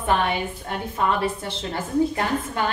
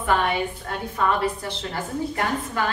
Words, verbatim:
Weiß, die Farbe ist sehr schön. Also nicht ganz weiß.